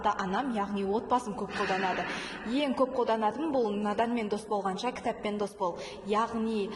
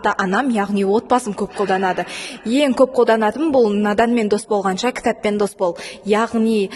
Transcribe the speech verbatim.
Анам, яғни отбасым көп қолданады. Ең көп қолданатым бұл наданмен дос болғанша кітаппен дос бол. Яғни